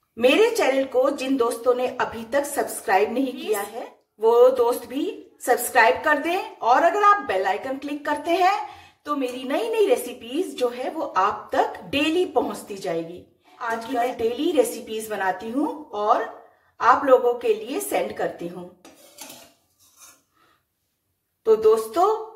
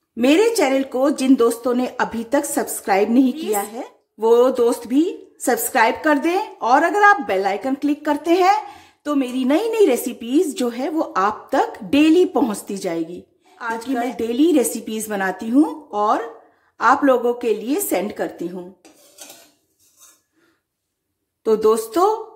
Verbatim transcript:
मेरे चैनल को जिन दोस्तों ने अभी तक सब्सक्राइब नहीं किया है वो दोस्त भी सब्सक्राइब कर दें, और अगर आप बेल आइकन क्लिक करते हैं तो मेरी नई नई रेसिपीज जो है वो आप तक डेली पहुंचती जाएगी। आज की मैं डेली रेसिपीज बनाती हूँ और आप लोगों के लिए सेंड करती हूँ। तो दोस्तों